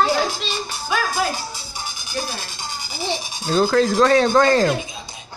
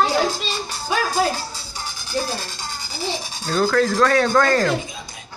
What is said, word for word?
Wait, wait. Go crazy. Go ahead. Go ahead.